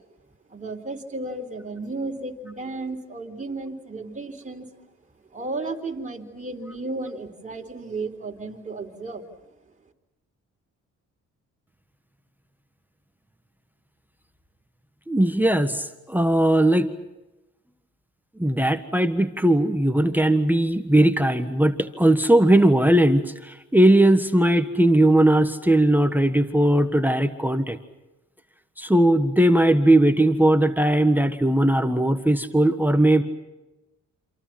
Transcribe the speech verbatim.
Our festivals, our music, dance, arguments, celebrations, all of it might be a new and exciting way for them to observe. Yes, uh, like that might be true. Human can be very kind, but also when violent, aliens might think human are still not ready for to direct contact. So they might be waiting for the time that human are more peaceful or maybe